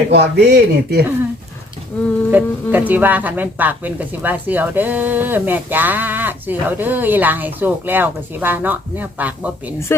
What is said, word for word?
กว่าดีนี่ติกะกะสิว่าคันแม่นปากเป็นกะสิว่าซื้อเอาเด้อแม่จ๋าซื้อเอาเด้ออีหลาให้โชคแล้วกะสิว่าเนาะแนวปากบ่เป็น